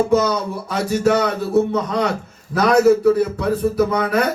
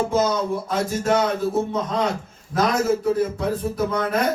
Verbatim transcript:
அஜ்தாத் உம்மஹாத் நாயகத்துடைய பரிசுத்தமான